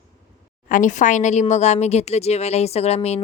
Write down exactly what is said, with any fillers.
आणि फायनली मग आम्ही घेतलं जेवायला. हे सगळं मेनू